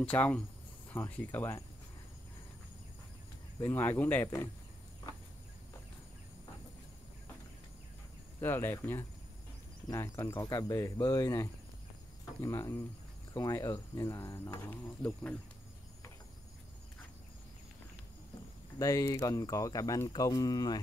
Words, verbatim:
trong thôi thì các bạn, bên ngoài cũng đẹp đấy, rất là đẹp nhá. Này còn có cả bể bơi này, nhưng mà không ai ở nên là nó đục này. Đây còn có cả ban công này.